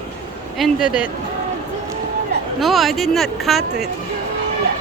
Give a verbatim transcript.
ended it. No, I did not cut it.